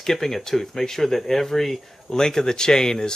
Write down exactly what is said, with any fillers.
skipping a tooth. Make sure that every link of the chain is